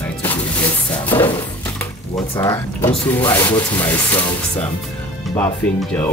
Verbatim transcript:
I to go get some water. Also, I got myself some bathing gel.